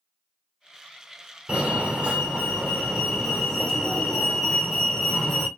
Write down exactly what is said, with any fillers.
(no speech)